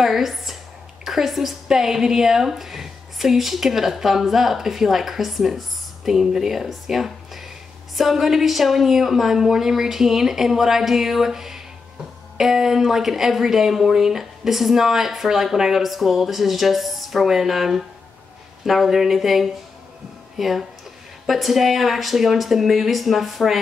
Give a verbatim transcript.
first Christmas Bay video, so you should give it a thumbs up if you like Christmas themed videos. Yeah. So I'm going to be showing you my morning routine and what I do in like an everyday morning. This is not for like when I go to school. This is just for when I'm not really doing anything. Yeah. But today I'm actually going to the movies with my friend.